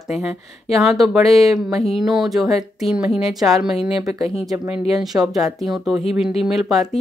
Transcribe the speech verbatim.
हैं। यहाँ तो बड़े महीनों जो है तीन महीने चार महीने पे कहीं जब मैं इंडियन शॉप जाती हूँ तो ही भिंडी मिल पाती